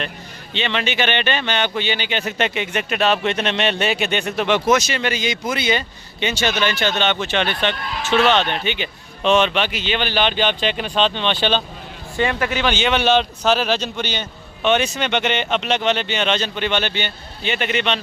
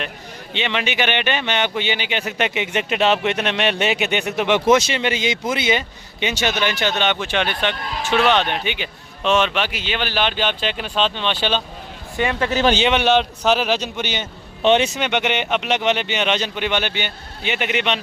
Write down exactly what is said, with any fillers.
ये मंडी का रेट है। मैं आपको ये नहीं कह सकता कि एग्जैक्टेड आपको इतने में ले के दे सकता हूँ। कोशिश मेरी यही पूरी है कि इंशाअल्लाह इंशाअल्लाह आपको चालीस तक छुड़वा दें, ठीक है। और बाकी ये वाली लाट भी आप चेक करें साथ में माशाल्लाह सेम तकरीबन ये वाली लाट सारे राजनपुरी हैं और इसमें बकरे अपलग वाले भी हैं, राजनपुरी वाले भी हैं। ये तकरीबन